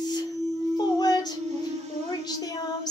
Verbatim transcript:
Forward, reach the arms